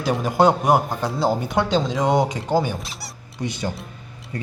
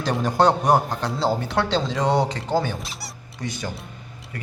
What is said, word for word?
때문에 허옇고요. 바깥은 어미 털 때문에 이렇게 검해요. 보이시죠?